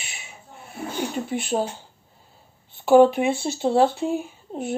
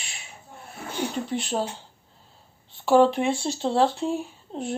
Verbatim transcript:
I tu pisze: skoro tu jesteś, to zacznij żyć.